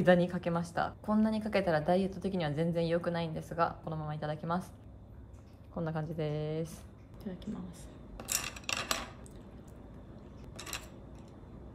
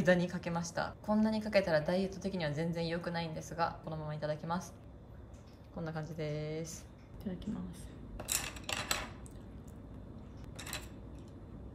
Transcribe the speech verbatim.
膝にかけました。こんなにかけたらダイエット的には全然良くないんですが、このままいただきます。こんな感じです。いただきます。